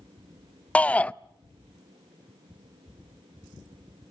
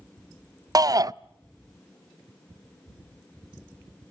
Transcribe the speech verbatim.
Oh!